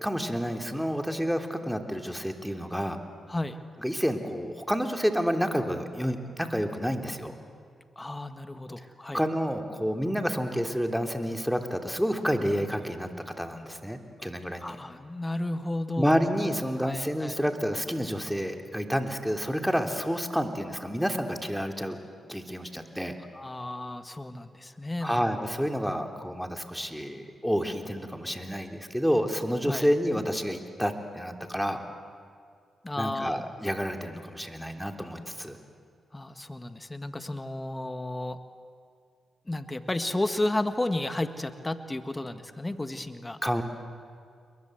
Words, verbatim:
かもしれないです。その私が深くなってる女性っていうのが、はい。なんか以前こう、他の女性とあまり仲良く良い仲良くないんですよ。ああ、なるほど。はい。他のこうみんなが尊敬する男性のインストラクターとすごく深い恋愛関係になった方なんですね、去年ぐらいに。ああ、なるほど。周りにその男性のインはいはい。ストラクターが好きな女性がいたんですけど、それからソース感っていうんですか、皆さんから嫌われちゃう経験をしちゃって、ああ、そうなんですね。なるはい、ま、ほど。そういうのがこうまだ少し尾を引いてるのかもしれないですけど、その女はい。性に私が行ったってなったから、なんああ、か嫌がられてるのかもしれないなと思いつつ。ああ、そうなんですね。なんかその、なんかやっぱり少数派の方に入っちゃったっていうことなんですかね、ご自身が。かん